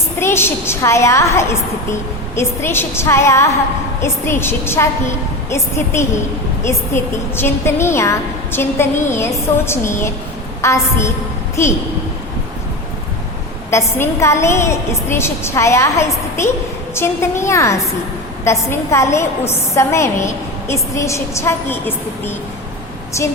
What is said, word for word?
स्त्रीशिक्षायाः स्थिति, स्त्रीशिक्षायाः स्त्री शिक्षा की स्थिति ही स्थिति चिंतनीय चिंतनीय सोचनीय आसीत् थी। तस्मिन् काले स्त्रीशिक्षायाः स्थिति चिंतनीय आसीत्। तस्मिन् काले उस समय में स्त्री शिक्षा की स्थिति